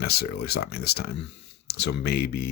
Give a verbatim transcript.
necessarily stop me this time. So maybe